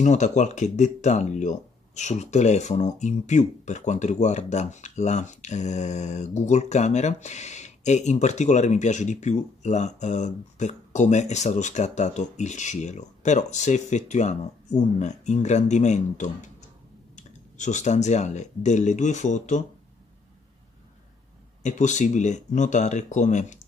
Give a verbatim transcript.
nota qualche dettaglio sul telefono in più per quanto riguarda la eh, Google Camera, e in particolare mi piace di più la, eh, per come è stato scattato il cielo. Però se effettuiamo un ingrandimento sostanziale delle due foto è possibile notare come